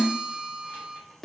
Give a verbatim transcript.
(no speech)